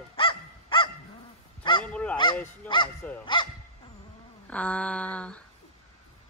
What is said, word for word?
장애물을 아예 신경 안 써요. 아.